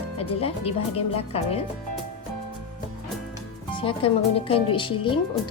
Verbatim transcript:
adalah di bahagian belakang ya. Saya akan menggunakan duit shilling untuk